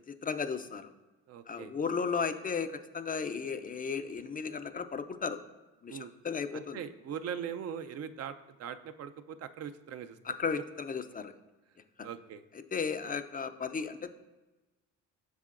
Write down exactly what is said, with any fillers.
విచిత్రంగా చూస్తారు. ఆహ్, ఓకే. ఊర్లలో అయితే ఖచ్చితంగా ఏ ఏ ఎనిమిది గంటలకల్లా పడుకుంటారు. హ్మ్. నిశ్శబ్దంగా అంటే అయిపోతుంది. ఊర్లలో ఏమో ఎనిమిది దాట్ దాటినా పడుకోకపోతే అక్కడ విచిత్రంగా చూస్తారు. అక్కడ విచిత్రంగా చూస్తారు. అయితే ఆ యొక్క పది అంటే